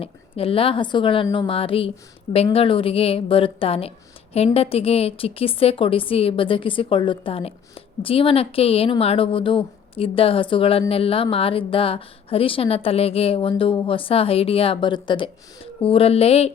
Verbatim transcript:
ಎಲ್ಲ ಹಸುಗಳನ್ನು ಮಾರಿ ಬೆಂಗಳೂರಿಗೆ ಬರುತ್ತಾನೆ. ಹೆಂಡತಿಗೆ ಚಿಕಿತ್ಸೆ ಕೊಡಿಸಿ ಬದುಕಿಸಿಕೊಳ್ಳುತ್ತಾನೆ. ಜೀವನಕ್ಕೆ ಏನು ಮಾಡುವುದು? ಇದ್ದ ಹಸುಗಳನ್ನೆಲ್ಲ ಮಾರಿದ್ದ ಹರೀಶನ ತಲೆಗೆ ಒಂದು ಹೊಸ ಐಡಿಯಾ ಬರುತ್ತದೆ. ಊರಲ್ಲೇ